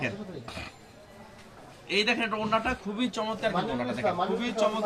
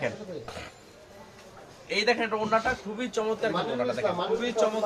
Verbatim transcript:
এই দেখেন এটা ওড়নাটা খুবই চমৎকার, কিন্তু ওড়নাটা দেখেন খুবই চমৎকার।